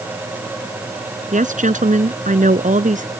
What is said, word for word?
Yes, gentlemen, I know all these